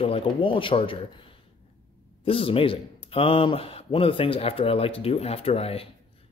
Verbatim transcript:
like a wall charger. This is amazing. Um, one of the things after I like to do after I